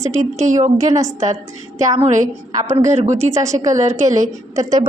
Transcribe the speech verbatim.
साठी इतके योग्य नसतात, त्यामुळे आपण घरगुतीच असे कलर केले तर ते